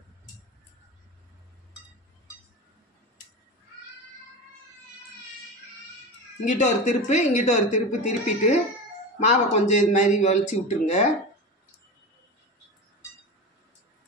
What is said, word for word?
இங்கிட்ட ஒரு திருப்பு இங்கிட்ட ஒரு திருப்பு திருப்பிட்டு மாவை கொஞ்சம் இது மாதிரி வலிச்சு விட்டுருங்க.